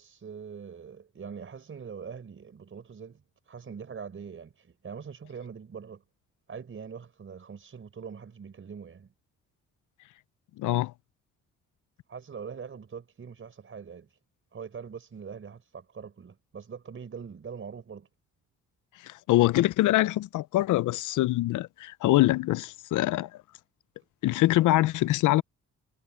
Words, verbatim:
بس آه، يعني حاسس ان لو الاهلي بطولاته زادت، حاسس ان دي حاجه عاديه يعني. يعني مثلا شوف ريال مدريد بره، عادي يعني، واخد خمستاشر بطوله ومحدش بيكلمه يعني. اه. حاسس لو الاهلي اخد بطولات كتير مش هيحصل حاجه، عادي. هو يتعرف بس ان الاهلي حاطط على القاره كلها، بس ده الطبيعي، ده ال- ده المعروف برضه. هو كده كده الاهلي حاطط على القاره، بس ال... هقول لك بس، آه، الفكره بقى، عارف في كاس العالم